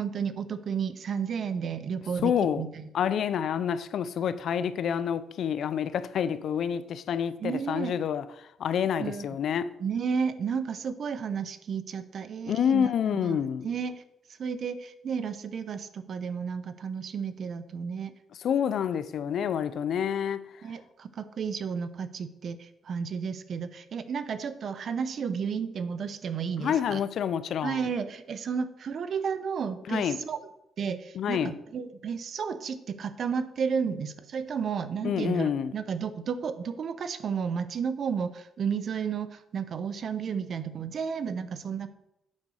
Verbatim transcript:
本当にお得にさんぜんえんで旅行できるみたそう、いな。ありえない。あんな、しかもすごい大陸であんな大きいアメリカ大陸上に行って下に行ってで30ね度はありえなえ、いですようね。ん、ねえ、なんかすごい話聞いちゃった。えー、うーいいなぁ。ん。ね、それでね、ラスベガスとかでもなんか楽しめてだとね、そうなんですよね、割とね。ね、価格以上の価値って感じですけど、え、なんかちょっと話をギュインって戻してもいいではいはい、すか？もちろんもちろはん。い、え、そのフロリダのはい。別荘って、なんか、はい。え別荘地って固まってるんですか？それとも、なうんんて言うんだろう、なんかど、どこ、どこもかしこも街の方も海沿いのなんかオーシャンビューみたいなとこも全部なんかそんな